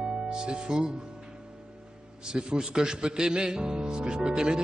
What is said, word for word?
C'est fou, c'est fou ce que je peux t'aimer, ce que je peux t'aimer.